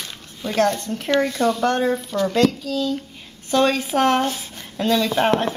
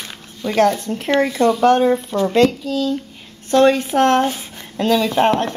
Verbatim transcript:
We got some Carico butter for baking, soy sauce, and then we found I